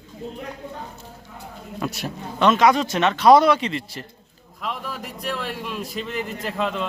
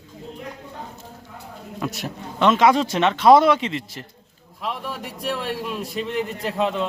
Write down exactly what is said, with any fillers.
আচ্ছা, এখন কাজ হচ্ছে না। আর খাওয়া দাওয়া কি দিচ্ছে? খাওয়া দাওয়া দিচ্ছে ওই শিবিরে দিচ্ছে খাওয়া দাওয়া।